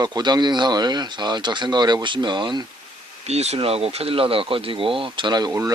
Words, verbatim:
고장 증상을 살짝 생각을 해보시면 B 수련하고 켜지려다가 꺼지고 전압이 올라